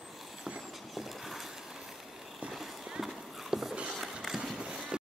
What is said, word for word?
(no speech)